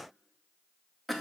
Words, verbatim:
(no speech)